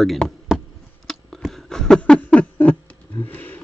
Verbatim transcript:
bargain.